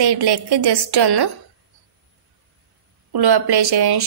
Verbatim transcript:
സൈഡിലേക്ക് ജസ്റ്റ് ഒന്ന് glue apply ചെയ്യാൻ